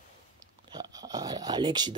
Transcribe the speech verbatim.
Alex